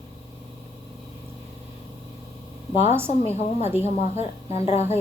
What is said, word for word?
வாசம் மிகவும் அதிகமாக நன்றாக